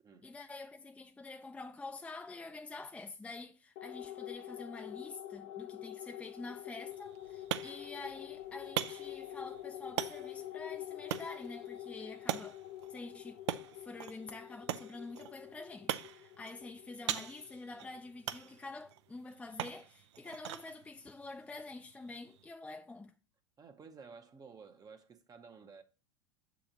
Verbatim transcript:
E Hum. daí eu pensei que a gente poderia comprar um calçado e organizar a festa. Daí a gente poderia fazer uma lista do que tem que ser feito na festa. E aí a gente fala com o pessoal do serviço para eles também ajudarem, né? Porque acaba, se a gente for organizar, acaba sobrando muita coisa pra gente. Aí se a gente fizer uma lista, já dá pra dividir o que cada um vai fazer. E cada um já faz o pix do valor do presente também. E eu vou lá e compro. Ah, pois é, eu acho boa. Eu acho que se cada um der